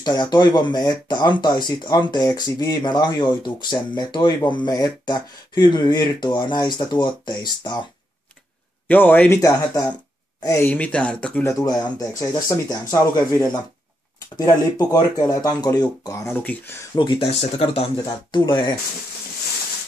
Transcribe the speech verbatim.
ja toivomme, että antaisit anteeksi viime lahjoituksemme. Toivomme, että hymy irtoaa näistä tuotteista. Joo, ei mitään hätää. Ei mitään, että kyllä tulee anteeksi. Ei tässä mitään. Saa lukea videolla. Pidä lippu korkealla ja tanko liukkaana. Luki, luki tässä, että katsotaan mitä täältä tulee.